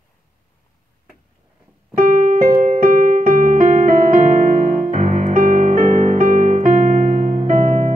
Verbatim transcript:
(no speech)